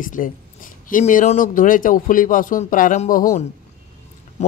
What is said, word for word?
दिसले। ही मिरवणूक धुळ्याच्या उफुलीपासून प्रारंभ होऊन